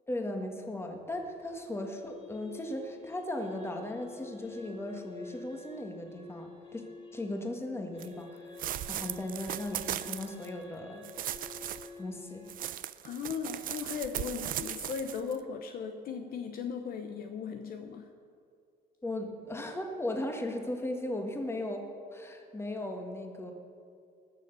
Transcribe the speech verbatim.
对的，没错。但它所述呃，其实它叫一个岛，但是其实就是一个属于市中心的一个地方，就是是一个中心的一个地方。然后在那那里可以看到所有的东西。啊，那还有个问题，所以德国火车 D B 真的会延误很久吗？我我当时是坐飞机，我并没有没有那个